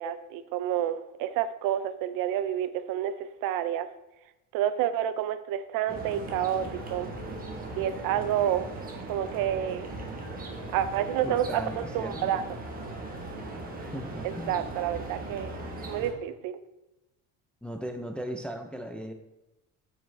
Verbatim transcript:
y como esas cosas del diario vivir que son necesarias, todo se vuelve como estresante y caótico, y es algo como que a veces no estamos acostumbrados. Exacto, la verdad que es muy difícil. No te, no te avisaron que la vida